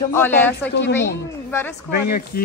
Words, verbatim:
Olha, essa aqui vem várias cores. Vem aqui.